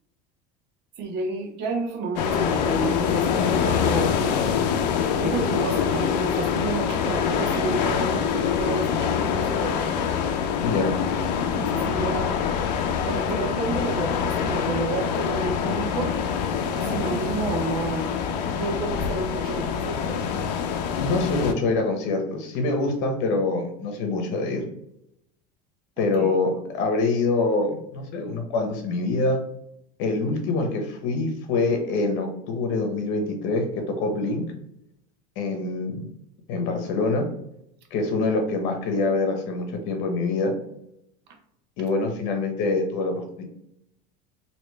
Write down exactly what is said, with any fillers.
Si llegué, ya en ese momento no soy mucho de ir a conciertos. Sí me gustan, pero no soy mucho de ir. Ok, Pero habré ido, no sé, unos cuantos en mi vida. El último al que fui fue en octubre de dos mil veintitrés, que tocó Blink en, en Barcelona, que es uno de los que más quería ver hace mucho tiempo en mi vida. Y bueno, finalmente tuve la oportunidad.